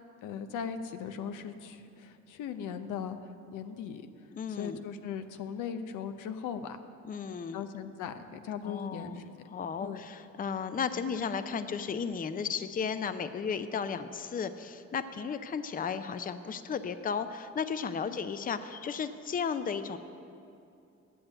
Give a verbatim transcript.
呃，在一起的时候是去去年的年底，所以就嗯。是从那周之后吧，到嗯。现在也差不多一年时哦，间，好。对。呃，那整体上来看就是一年的时间，那每个月一到两次，那频率看起来好像不是特别高，那就想了解一下，就是这样的一种